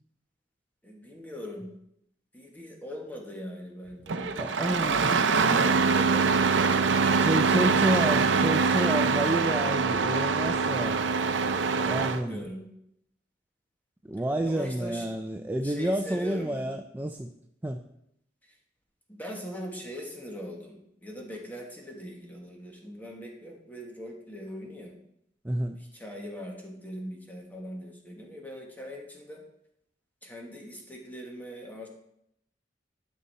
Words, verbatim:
E, bilmiyorum. Bir, bir olmadı yani bence. Kötü var, kötü var, hayır yani, olmazsa yani, Bilmiyorum. vay Ama işte canına o ş- yani, şeyi edebiyat olur mu seviyorum ben. ya, nasıl? Ben sanırım şeye sinir oldum. Ya da beklentiyle de ilgili olabilir. Şimdi ben bekliyorum ki böyle bir rol play oyunu ya. Bir hikaye var, çok derin bir hikaye falan diye söyleniyor. Ben o hikayenin içinde kendi isteklerime,